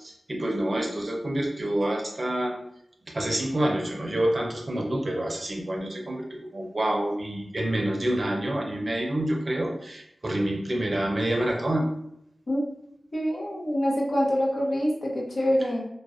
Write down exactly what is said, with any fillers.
Y pues no, esto se convirtió hasta hace cinco años, yo no llevo tantos como tú, pero hace cinco años se convirtió como wow, y en menos de un año, año y medio, yo creo, corrí mi primera media maratón. Mm, qué bien, ¿y no sé cuánto la corriste? Qué chévere.